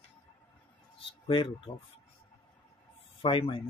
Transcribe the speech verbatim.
square root of five minus